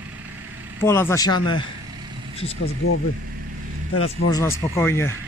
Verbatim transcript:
Pola zasiane, wszystko z głowy. Teraz można spokojnie